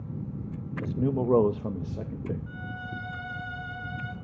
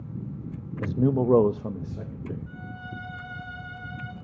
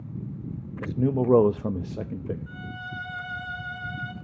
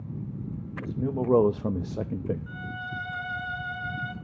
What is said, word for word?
As Numa rose from his second pick.